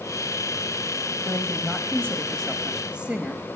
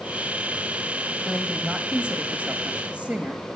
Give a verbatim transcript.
Gray did not consider herself much of a singer.